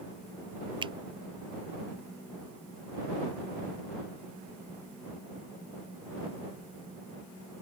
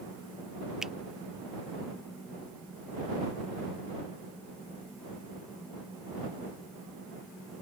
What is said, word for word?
(no speech)